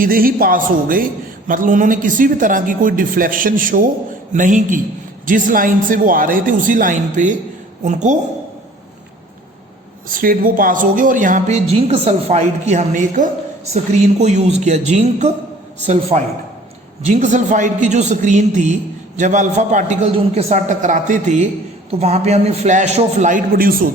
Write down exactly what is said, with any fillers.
सीधे ही पास हो गए, मतलब उन्होंने किसी भी तरह की कोई डिफ्लेक्शन शो नहीं की। जिस लाइन से वो आ रहे थे उसी लाइन पे उनको स्ट्रेट वो पास हो गए। और यहाँ पे जिंक सल्फाइड की हमने एक स्क्रीन को यूज किया, जिंक सल्फाइड। जिंक सल्फाइड की जो स्क्रीन थी, जब अल्फा पार्टिकल जो उनके साथ टकराते थे तो वहां पे हमें फ्लैश ऑफ लाइट प्रोड्यूस होती